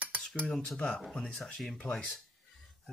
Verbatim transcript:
screwed onto that when it's actually in place.